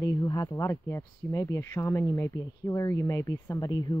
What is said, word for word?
who has a lot of gifts. You may be a shaman, you may be a healer, you may be somebody who